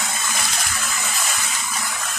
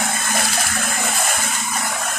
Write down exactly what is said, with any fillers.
(no speech)